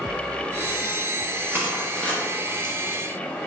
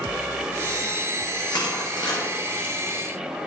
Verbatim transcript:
(no speech)